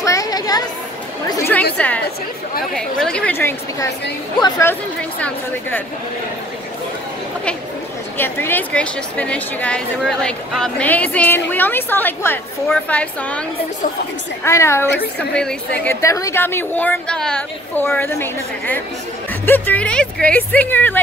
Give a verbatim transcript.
Way, I guess. Where's the drinks at? Okay, we're looking for drinks because ooh, a frozen drink sounds really good. Okay. Yeah, Three Days Grace just finished, you guys. They were like amazing. We only saw like what, four or five songs. They were so fucking sick. I know, it was completely sick. It definitely got me warmed up for the main event. The Three Days Grace singer, like.